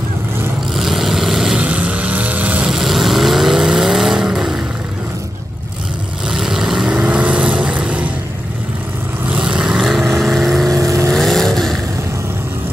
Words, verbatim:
(no speech)